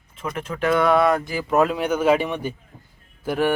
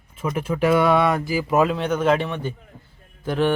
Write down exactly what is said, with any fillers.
छोट्या छोट्या जे प्रॉब्लेम येतात गाडीमध्ये तर